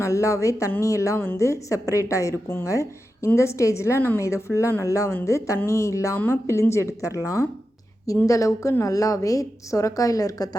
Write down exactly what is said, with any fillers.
நல்லாவே தண்ணியெல்லாம் வந்து செப்பரேட் ஆகிருக்குங்க. இந்த ஸ்டேஜில் நம்ம இதை ஃபுல்லாக நல்லா வந்து தண்ணி இல்லாமல் பிழிஞ்சு எடுத்துடலாம். இந்தளவுக்கு நல்லாவே சுரக்காயில் இருக்க